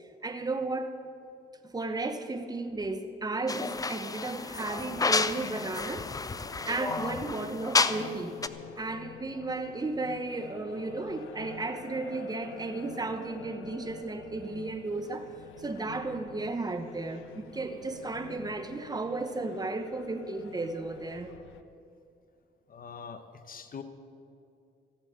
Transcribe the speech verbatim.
And you know what? For rest fifteen days, I just ended up having only banana and one bottle of tea. And meanwhile, if I, uh, you know, if I accidentally get any South Indian dishes like idli and dosa, so that only I had there. You can, just can't imagine how I survived for fifteen days over there. Uh, it's too